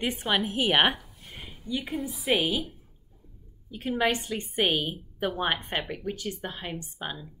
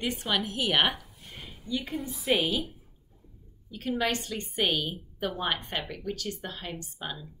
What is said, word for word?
this one here, you can see, you can mostly see the white fabric, which is the homespun